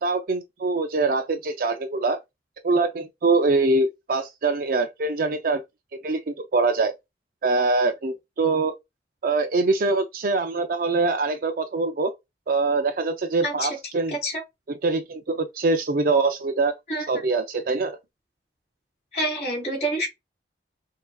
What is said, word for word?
তাও কিন্তু যে রাতের যে জার্নি গুলা এগুলা কিন্তু এই বাস জার্নি ট্রেন জার্নিতে আর ইজিলি কিন্তু করা যায়। আহ উম, তো আহ, এই বিষয়ে হচ্ছে আমরা তাহলে আরেকবার কথা বলবো। আহ, দেখা যাচ্ছে যে আচ্ছা, বাস ঠিক ট্রেন আছে। দুইটারই কিন্তু হচ্ছে সুবিধা অসুবিধা হুম হুম। সবই আছে, তাই না? হ্যাঁ হ্যাঁ, দুইটারই